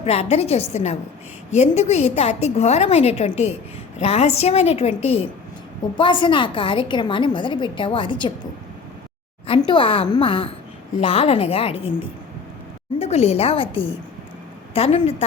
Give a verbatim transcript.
ప్రార్థన చేస్తున్నావు? ఎందుకు ఈత అతి ఘోరమైనటువంటి రహస్యమైనటువంటి ఉపాసనా కార్యక్రమాన్ని మొదలుపెట్టావో అది చెప్పు అంటూ ఆ అమ్మ లాలనగా అడిగింది. అందుకు లీలావతి తనను